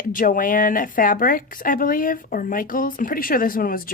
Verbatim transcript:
Joann Fabrics, I believe, or Michaels. I'm pretty sure this one was